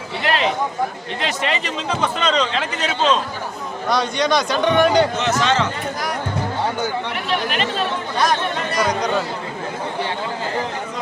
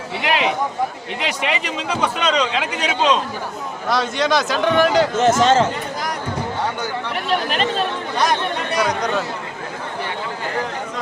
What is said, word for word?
Vijay Vijay stage ముందుకు వస్తున్నారు, వెనక్కి జరుపు. విజయ్ అన్న సెంటర్ రండి. సార్ ఇద్దరు రండి.